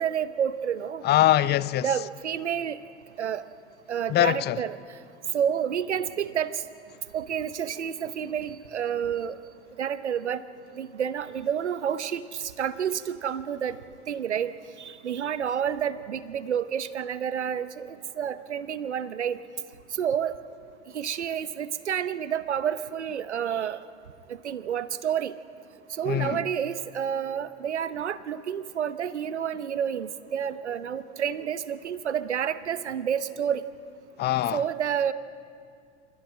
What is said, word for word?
they portray, no? Ah, yes, yes. The female uh, uh, Director. Director. So we can speak that okay, so she is a female uh, director, but we do not, we don't know how she struggles to come to that thing, right? Behind all that big big Lokesh Kanagara, it's it's a trending one, right? So he, she is withstanding with a powerful uh, thing, what story. So nowadays, uh, they are not looking for the hero and heroines. They are uh, now trend is looking for the directors and their story. Ah, So the